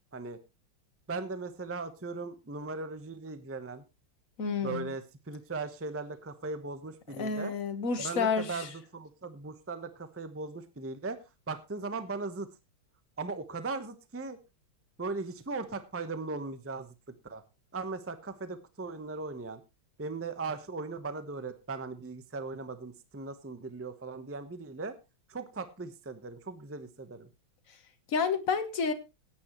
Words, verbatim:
Hani ben de mesela atıyorum numerolojiyle ilgilenen, Hmm. böyle spiritüel şeylerle kafayı bozmuş biriyle, Ee, bana ne burçlar. kadar zıt olsa da burçlarla kafayı bozmuş biriyle baktığın zaman bana zıt. Ama o kadar zıt ki böyle hiçbir ortak paydamın olmayacağı zıtlıkta. Ama mesela kafede kutu oyunları oynayan, benim de Aa, şu oyunu bana da öğret, ben hani bilgisayar oynamadım, Steam nasıl indiriliyor falan diyen biriyle çok tatlı hissederim, çok güzel hissederim. Yani bence